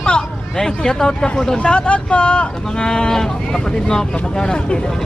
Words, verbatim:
Po. Shout out ka po doon. Shout out po. Sa mga kapatid mo, kamag-anak.